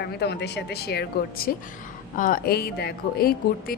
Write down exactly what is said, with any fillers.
আমি তোমাদের সাথে শেয়ার করছি। এই দেখো, এই কুর্তি